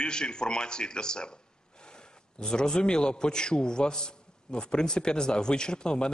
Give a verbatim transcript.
більше інформації для себе. Зрозуміло, почув вас. В принципі, я не знаю, вичерпно. В мене